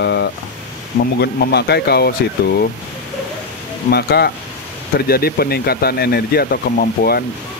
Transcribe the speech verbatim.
memakai kaos itu, maka terjadi peningkatan energi atau kemampuan